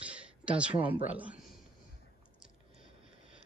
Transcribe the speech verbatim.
That's wrong, brother.